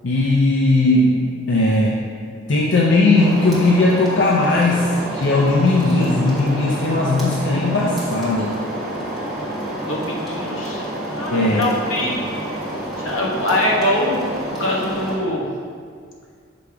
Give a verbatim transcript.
E é, tem também um que eu queria tocar mais, que é o Dominguinhos. O Dominguinhos tem umas músicas embaçadas. Dominguinhos? É. Não tem. É igual quando